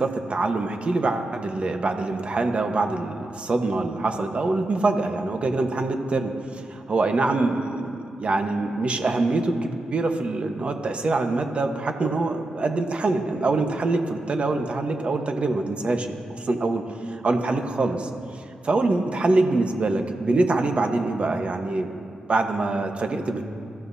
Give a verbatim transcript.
وزارة التعلُّم، احكِ لي بعد ال بعد الامتحان ده وبعد الصدمة اللي حصلت أو المفاجأة، يعني هو كده، كده امتحان midterm هو أي نعم يعني مش أهميته الكبيرة في ال إن هو التأثير على المادة بحكم إن هو قد امتحانك، يعني أول امتحان ليك، فبالتالي أول امتحان ليك أول تجربة ما تنساهاش يعني، خصوصًا أول أول امتحان ليك خالص. فأول امتحان ليك بالنسبة لك بنيت عليه بعدين إيه بقى؟ يعني بعد ما اتفاجئت